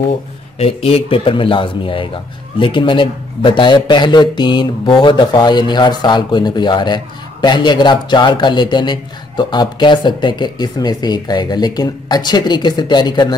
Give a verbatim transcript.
वो एक पेपर में लाजमी आएगा। लेकिन मैंने बताया पहले तीन बहुत दफ़ा यानी हर साल कोई ना कोई आ रहा है। पहले अगर आप चार कर लेते हैं तो आप कह सकते हैं कि इसमें से एक आएगा। लेकिन अच्छे तरीके से तैयारी करना